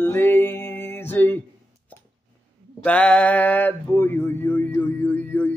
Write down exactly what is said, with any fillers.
Lazy bad boy.